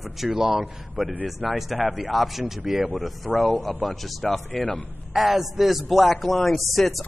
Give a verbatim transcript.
for too long, but it is nice to have the option to be able to throw a bunch of stuff in them. As this black line sits